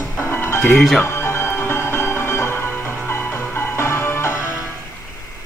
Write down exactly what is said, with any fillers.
ギリギリじゃん。